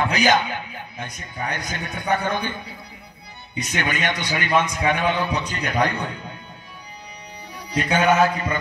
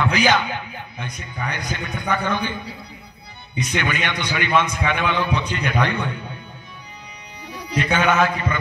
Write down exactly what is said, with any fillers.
भैया ऐसे काहे से मित्रता करोगे? इससे बढ़िया तो सड़ी मांस खाने वालों को पक्षी जटायु है। ये कह रहा कि